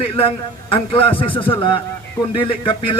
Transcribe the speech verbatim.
Di lang ang klase sa sala, kundi kapila